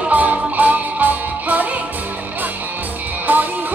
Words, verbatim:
허리 허리